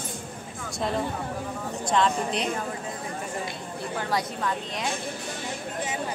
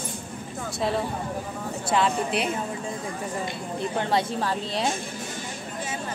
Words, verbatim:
चलो चहा पिते. ही पण माझी मामी आहे.